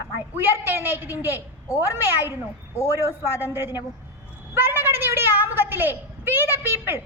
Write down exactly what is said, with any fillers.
ഉയർത്തെഴുന്നേറ്റതിന്റെ ഓർമ്മയായിരുന്നു ഓരോ സ്വാതന്ത്ര്യദിനവും. ഭരണഘടനയുടെ ആമുഖത്തിലെ we the people